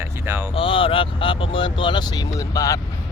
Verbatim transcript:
คิดเอาอ๋อราคาประเมินตัวละสี่หมื่นบาท